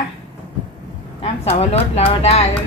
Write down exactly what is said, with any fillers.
น้ำสับปะรดเราได้แล้ว